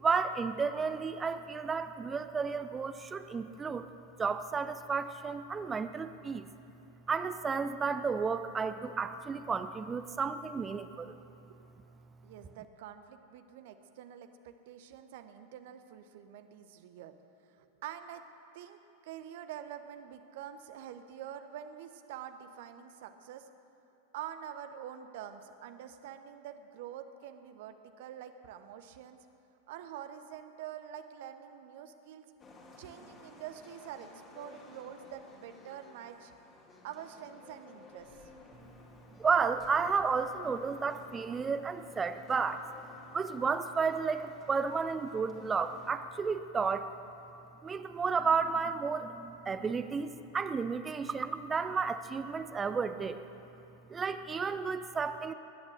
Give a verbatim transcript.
While internally, I feel that real career goals should include job satisfaction and mental peace, and a sense that the work I do actually contributes something meaningful. Yes, that conflict between external expectations and internal fulfillment is real. And I think career development becomes healthier when we start defining success on our own terms, understanding that growth can be vertical like promotions or horizontal like learning new skills, changing industries, or exploring roles that better match our strengths and interests. Well, I have also noticed that failure and setbacks, which once felt like a permanent roadblock, actually taught me the more about my more abilities and limitation than my achievements ever did. Like even though accepting